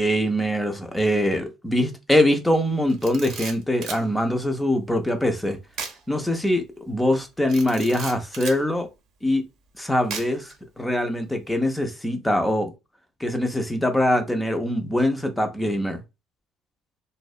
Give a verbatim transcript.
gamers. Eh, vis- he visto un montón de gente armándose su propia P C. No sé si vos te animarías a hacerlo y sabes realmente qué necesita o qué se necesita para tener un buen setup gamer.